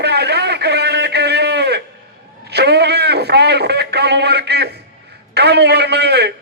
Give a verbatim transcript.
आजाद कराने के लिए चौबीस साल से कम उम्र की कम उम्र में